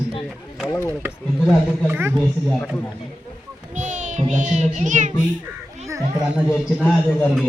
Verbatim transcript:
ముందుగా agriculture based కాకుండా లక్షలు లక్షలు పెట్టి ఎక్కడన్నా చేర్చినా అదే జరిగేది.